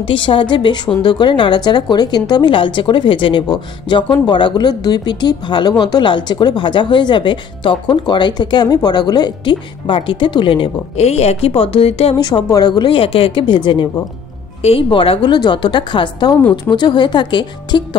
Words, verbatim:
খুন্তির সাহায্যে বেশ সুন্দর করে নাড়াচাড়া করে কিন্তু আমি লালচে করে ভেজে নেব। যখন বড়াগুলোর দুই পিঠি ভালো মতো লালচে করে ভাজা হয়ে যাবে তখন কড়াই থেকে আমি বড়াগুলো একটি বাটিতে তুলে নেব। এই একই পদ্ধতিতে আমি সব বড়াগুলোই একে একে ভেজে নেব। এই বড়াগুলো যতটা খাস্তা ও মুচমুচে হয়ে থাকে ঠিক